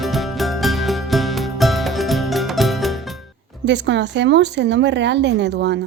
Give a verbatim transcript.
Desconocemos el nombre real de Neduano.